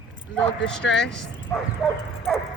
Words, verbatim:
a little distressed.